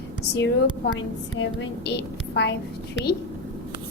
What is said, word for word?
zero point seven eight five three.